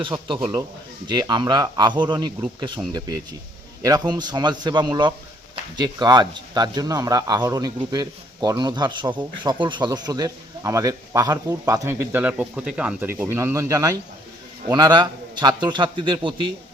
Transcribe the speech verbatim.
সত্য হলো যে আমরা আহরণী গ্রুপকে সঙ্গে পেয়েছি। এরকম সমাজসেবামূলক যে কাজ, তার জন্য আমরা আহরণী গ্রুপের কর্ণধার সহ সকল সদস্যদের আমাদের পাহাড়পুর প্রাথমিক বিদ্যালয়ের পক্ষ থেকে আন্তরিক অভিনন্দন জানাই। ওনারা ছাত্রছাত্রীদের প্রতি